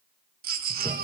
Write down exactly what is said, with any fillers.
(no speech)